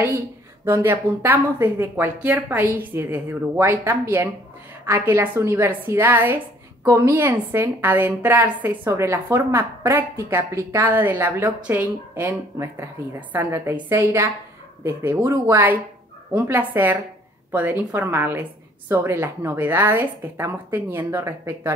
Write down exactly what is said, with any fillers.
ahí donde apuntamos desde cualquier país y desde Uruguay también a que las universidades comiencen a adentrarse sobre la forma práctica aplicada de la blockchain en nuestras vidas. Sandra Teixeira, desde Uruguay, un placer poder informarles sobre las novedades que estamos teniendo respecto a